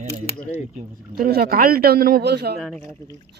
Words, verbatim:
தெரியுமா கால்கிட்ட வந்து நம்ம போதும்